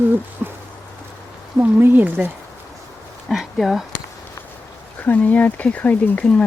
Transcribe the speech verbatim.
คือมองไม่เห็นเลยอ่ะเดี๋ยวขออนุญาตค่อยๆดึงขึ้นมา